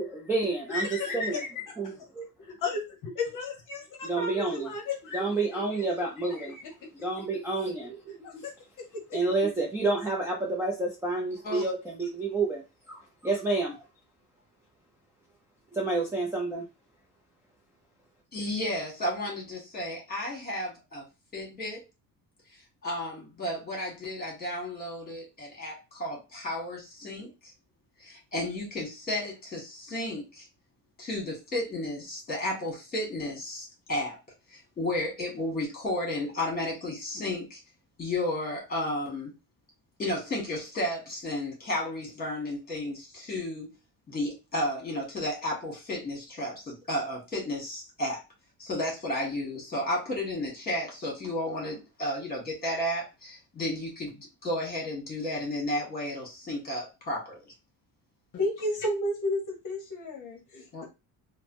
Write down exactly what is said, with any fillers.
Ben, I'm just saying. Don't be on you. Don't be on you about moving. Don't be on you. And listen, if you don't have an Apple device, that's fine. You still can be, be moving. Yes, ma'am. Somebody was saying something? Yes, I wanted to say I have a Fitbit, um, but what I did, I downloaded an app called PowerSync, and you can set it to sync to the fitness, the Apple Fitness app, where it will record and automatically sync your, um, you know, sync your steps and calories burned and things to the, uh, you know, to the Apple Fitness traps, uh, uh, fitness app. So that's what I use. So I'll put it in the chat. So if you all want to, uh, you know, get that app, then you could go ahead and do that, and then that way it'll sync up properly. Thank you so much, Minister Fisher. Yep.